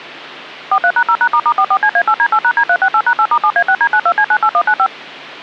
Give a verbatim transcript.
(no speech)